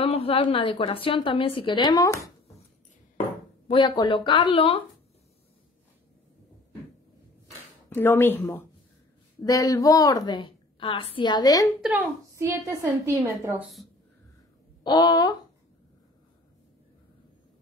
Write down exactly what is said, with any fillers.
Podemos dar una decoración también si queremos. Voy a colocarlo. Lo mismo. Del borde hacia adentro, siete centímetros. O